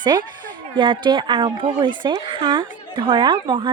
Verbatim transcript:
ইয়াতে আৰম্ভ হৈছে হাঁহ ধৰা মহা